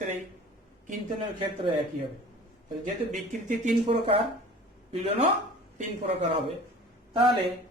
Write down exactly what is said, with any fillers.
কিন্তনের ক্ষেত্রে একই হবে। যেহেতু বিকৃতি তিন প্রকার, পীড়নও তিন প্রকার হবে, তাহলে